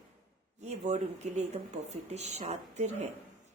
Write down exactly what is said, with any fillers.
ये वर्ड उनके लिए एकदम परफेक्ट है, शातिर है।